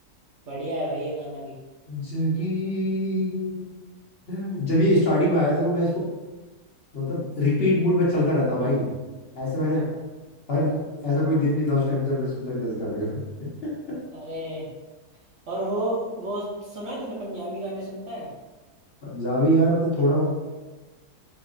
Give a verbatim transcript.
बढ़िया है भाई ये गाना भी। जिंदगी जब ये स्टार्टिंग में आया था तो मैं इसको मतलब रिपीट मोड में चलता रहता भाई। ऐसे मैंने हर ऐसा कोई दिन नहीं था उस टाइम जब मैं सुनता नहीं था इस गाने को। अरे और वो वो सुना है तुमने पंजाबी गाने सुनता है? पंजाबी यार मतलब थोड़ा